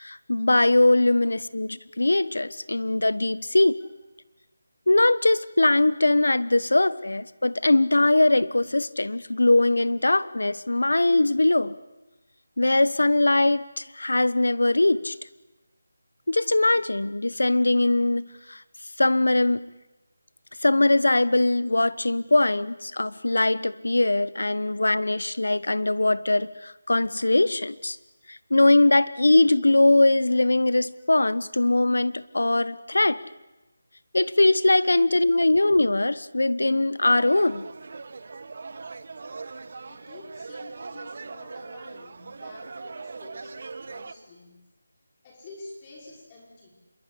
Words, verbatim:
bioluminescent creatures in the deep sea. Not just plankton at the surface, but entire ecosystems glowing in darkness miles below, where sunlight has never reached. Just imagine descending in submer- submersible watching points of light appear and vanish like underwater constellations, knowing that each glow is living response to moment or threat. It feels like entering a universe within our own. It seems alive, alive, alive, and actually, at least space is empty.